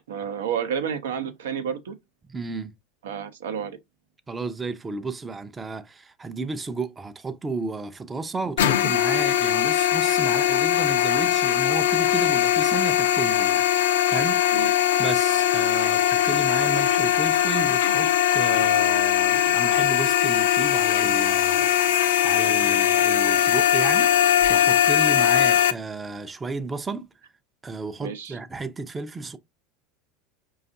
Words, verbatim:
آه، هو غالبا هيكون عنده التاني برضو. امم. آه، هسأله عليه. خلاص زي الفل. بص بقى انت هتجيب السجق، هتحطه في طاسه وتحط معاه يعني بص نص معلقه زبده، ما تزودش لان هو كده كده بيبقى فيه ثانيه فبتنزل يعني، فاهم؟ مم. بس آه تحط لي معاه ملح وفلفل، وتحط آه انا بحب جوزة الطيب على ال على ال- السجق يعني. واحط لي معاه آه شويه بصل، آه وحط ماشي. حته فلفل.